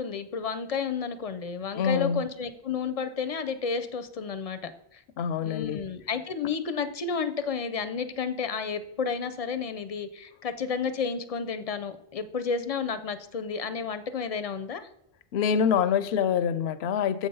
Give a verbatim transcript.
ఉంది. ఇప్పుడు వంకాయ ఉందనుకోండి. వంకాయలో హ్మ్. కొంచెం ఎక్కువ నూనె పడితేనే అది టేస్ట్ వస్తుందనమాట. అవునండి. హ్మ్. అయితే మీకు నచ్చిన వంటకం ఏది? అన్నిటికంటే ఆ! ఎప్పుడైనా సరే నేనిది ఖచ్చితంగా చేయించుకొని తింటాను. ఎప్పుడు చేసినా నాకు నచ్చుతుంది అనే వంటకం ఏదైనా ఉందా? నేను నాన్ వెజ్ లవర్ అనమాట. అయితే